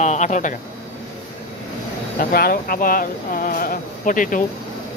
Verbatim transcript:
আঠারো টাকা। তারপর আরও আবার পটেটো